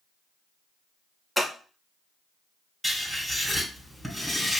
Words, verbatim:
(no speech)